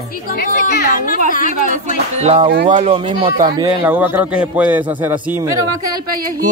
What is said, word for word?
Y como la uva sí va a decir. La uva lo mismo también. La uva creo que se puede deshacer así. Pero va a quedar el pellejito.